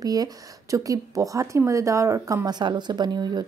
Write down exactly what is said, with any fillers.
भी है, जो कि बहुत ही मज़ेदार और कम मसालों से बनी हुई होती है।